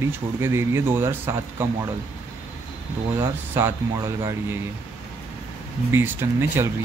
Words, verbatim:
छोड़ के दे रही है दो हज़ार सात का मॉडल, दो हज़ार सात मॉडल गाड़ी है ये, बीस टन में चल रही है।